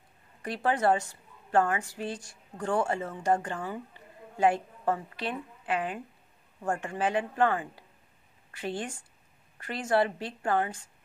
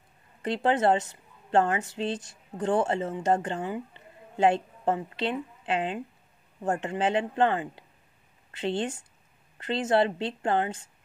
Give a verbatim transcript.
Creepers are plants which grow along the ground like pumpkin and watermelon plant. Trees. Trees are big plants